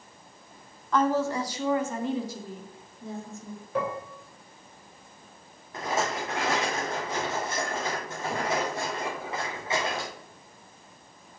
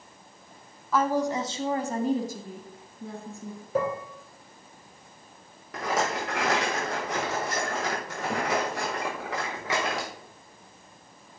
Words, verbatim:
I was as sure as I needed to be, Nelson Smith.